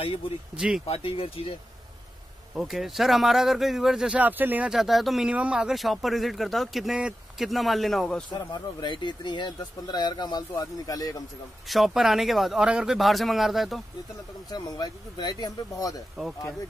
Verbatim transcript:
ये पूरी जी party wear चीजें। ओके सर, हमारा अगर कोई व्यूअर जैसे आपसे लेना चाहता है तो मिनिमम अगर शॉप पर विजिट करता है तो कितने कितना माल लेना होगा उसको? सर हमारे पास वैरायटी इतनी है, दस पंद्रह हजार का माल तो आदमी निकालेगा कम से कम शॉप पर आने के बाद। और अगर कोई बाहर से मंगाता है तो इतना तो कम से कम मंगवाए, क्योंकि वैरायटी हम पे बहुत है। ओके।